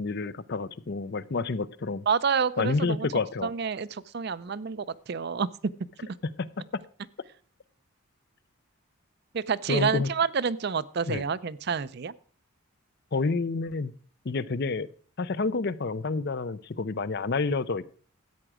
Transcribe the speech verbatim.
일을 같아가지고 말씀하신 것처럼 맞아요. 많이 그래서 너무 힘드셨을 것 같아요. 적성에 적성에 안 맞는 것 같아요. 같이 그럼 일하는 또, 팀원들은 좀 네. 어떠세요? 괜찮으세요? 저희는 이게 되게 사실 한국에서 영상기자라는 직업이 많이 안 알려져